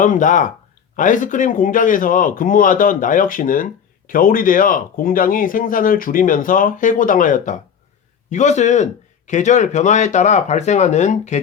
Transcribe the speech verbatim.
다음 아이스크림 공장에서 근무하던 나 역시는 겨울이 되어 공장이 생산을 줄이면서 해고당하였다. 이것은 계절 변화에 따라 발생하는 계절